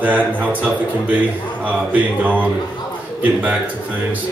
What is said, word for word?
that and how tough it can be uh, being gone and getting back to things.